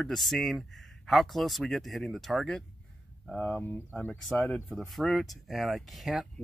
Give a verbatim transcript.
to seeing how close we get to hitting the target. Um, I'm excited for the fruit, and I can't